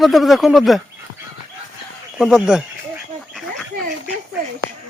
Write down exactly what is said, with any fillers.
কোন পথ দে কোন পথ দে